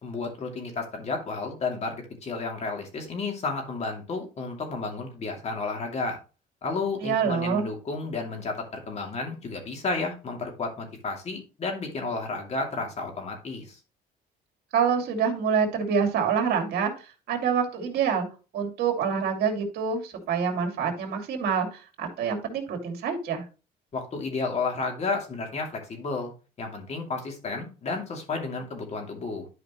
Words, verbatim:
Membuat rutinitas terjadwal dan target kecil yang realistis ini sangat membantu untuk membangun kebiasaan olahraga. Lalu Iya lingkungan yang loh. mendukung dan mencatat perkembangan juga bisa ya memperkuat motivasi dan bikin olahraga terasa otomatis. Kalau sudah mulai terbiasa olahraga, ada waktu ideal untuk olahraga gitu supaya manfaatnya maksimal atau yang penting rutin saja. Waktu ideal olahraga sebenarnya fleksibel, yang penting konsisten dan sesuai dengan kebutuhan tubuh.